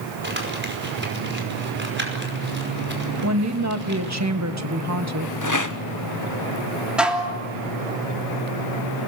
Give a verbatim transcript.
One need not be a chamber to be haunted.